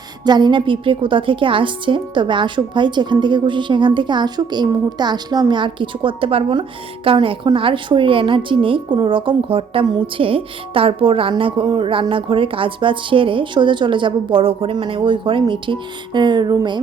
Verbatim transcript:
জানি না পিঁপড়ে কোথা থেকে আসছে, তবে আসুক ভাই, যেখান থেকে খুশি সেখান থেকে আসুক। এই মুহূর্তে আসলেও আমি আর কিছু করতে পারবো না, কারণ এখন আর শরীরে এনার্জি নেই। কোনো রকম ঘরটা মুছে তারপর রান্নাঘর রান্নাঘরের কাজবাজ সেরে সোজা চলে যাব বড় ঘরে, মানে ওই ঘরে মিঠি রুমে।